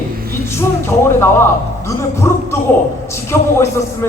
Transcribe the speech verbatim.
이 추운 겨울에 나와 눈을 부릅뜨고 지켜보고 있었으면